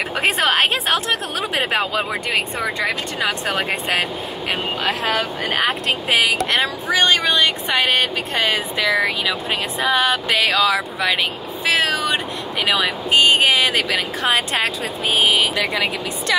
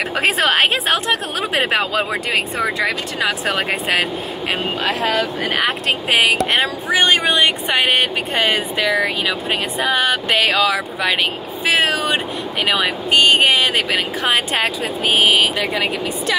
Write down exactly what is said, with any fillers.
Okay, so I guess I'll talk a little bit about what we're doing. So we're driving to Knoxville, like I said, and I have an acting thing, and I'm really, really excited because they're, you know, putting us up. They are providing food. They know I'm vegan. They've been in contact with me. They're gonna give me stuff.